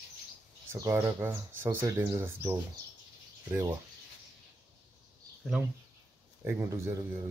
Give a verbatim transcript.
सकारा का सबसे dangerous dog रेवा। एक मिनट रुक जा रुक जा